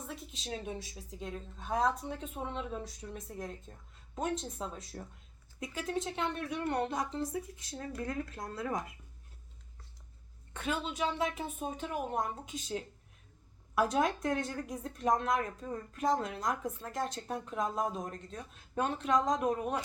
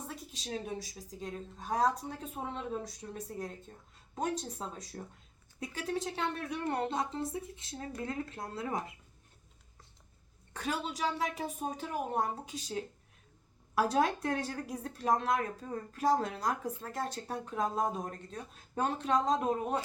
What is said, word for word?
Hayatınızdaki kişinin dönüşmesi gerekiyor. Hayatındaki sorunları dönüştürmesi gerekiyor. Bunun için savaşıyor. Dikkatimi çeken bir durum oldu. Aklınızdaki kişinin belirli planları var. Kral olacağım derken soytarı olan bu kişi acayip derecede gizli planlar yapıyor ve planların arkasında gerçekten krallığa doğru gidiyor. Ve onu krallığa doğru